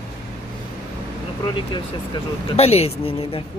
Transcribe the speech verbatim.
Ну, кролик, я сейчас скажу... Вот болезненный, да.